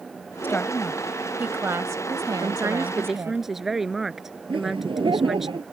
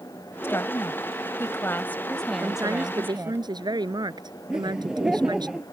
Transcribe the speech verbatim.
Start now. He clasped his hands around his head. The difference is very marked. The man took too much